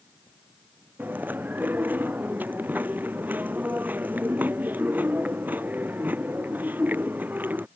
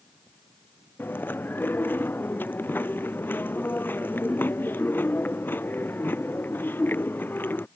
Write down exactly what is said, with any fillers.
(no speech)